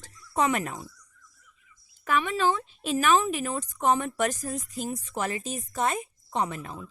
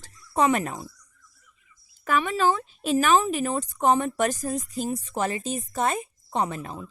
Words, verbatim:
Common noun. Common noun. A noun denotes common persons, things, qualities का है common noun.